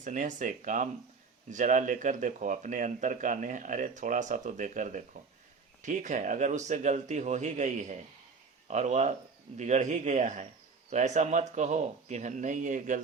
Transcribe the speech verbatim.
स्नेह से काम जरा लेकर देखो, अपने अंतर का नेह अरे थोड़ा सा तो देकर देखो। ठीक है, अगर उससे गलती हो ही गई है और वह बिगड़ ही गया है तो ऐसा मत कहो कि नहीं ये गलती